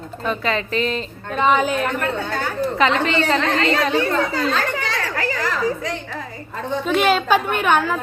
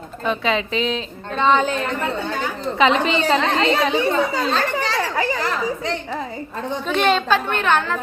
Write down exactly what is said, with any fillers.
ఒకటి రాలే కలిపి కలిపి కలిపి చెప్పదు మీరు అన్న